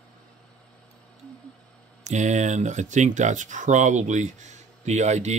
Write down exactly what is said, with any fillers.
And I think that's probably the idea.